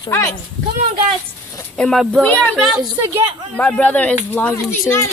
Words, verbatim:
All right, come on, guys. And my brother we are about is to get my brother is vlogging too.